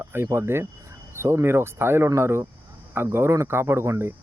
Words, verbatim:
అయిపోద్ది. సో మీరు ఒక స్థాయిలో ఉన్నారు, ఆ గౌరవాన్ని కాపాడుకోండి.